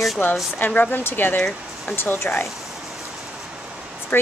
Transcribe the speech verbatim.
your gloves and rub them together until dry.